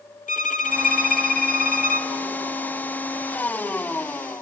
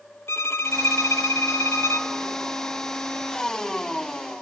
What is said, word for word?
(no speech)